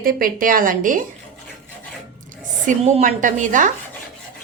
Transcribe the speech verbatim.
అయితే పెట్టేయాలండి. సిమ్ము మంట మీద